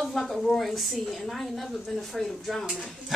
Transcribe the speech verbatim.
Like a roaring sea, and I ain't never been afraid of drowning.